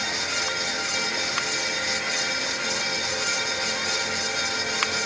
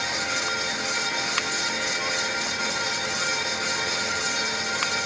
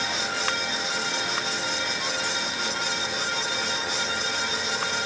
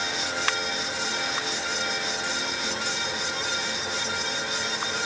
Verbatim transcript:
(no speech)